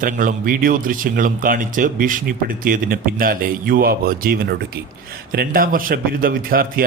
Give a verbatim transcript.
ചിത്രങ്ങളും വീഡിയോ ദൃശ്യങ്ങളും കാണിച്ച് ഭീഷണിപ്പെടുത്തിയതിന് പിന്നാലെ യുവാവ് ജീവനൊടുക്കി. രണ്ടാം വർഷ ബിരുദ വിദ്യാർത്ഥിയായ